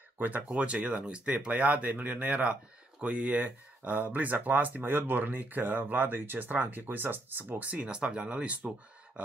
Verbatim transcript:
koji je također jedan iz te plejade milionera koji je uh, blizak vlastima i odbornik uh, vladajuće stranke koji sa svog sina stavlja na listu uh,